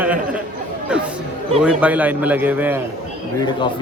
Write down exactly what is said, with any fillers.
रोहित भाई लाइन में लगे हुए हैं, भीड़ काफी